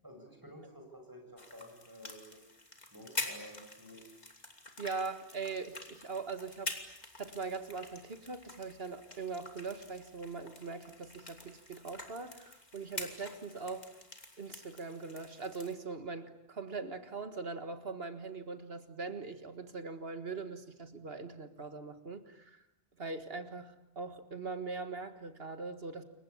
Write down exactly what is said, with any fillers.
Also ich benutze das tatsächlich auch dann äh, Ja, ey, ich auch, also ich habe, ich hatte mal ganz am Anfang TikTok, das habe ich dann irgendwann auch gelöscht, weil ich so gemerkt habe, dass ich da viel zu viel drauf war. Und ich habe jetzt letztens auch Instagram gelöscht. Also nicht so meinen kompletten Account, sondern aber von meinem Handy runter, dass wenn ich auf Instagram wollen würde, müsste ich das über Internetbrowser machen. Weil ich einfach auch immer mehr merke gerade, so dass